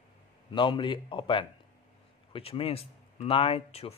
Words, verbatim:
normally open, which means nine to